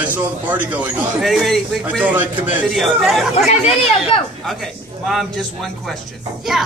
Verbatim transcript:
I saw the party going on. Ready, ready, wait, wait. I thought I'd come in. Video. Okay, video, go. Okay, Mom, just one question. Yeah.